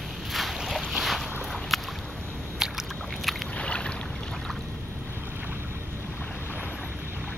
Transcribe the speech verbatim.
(no speech)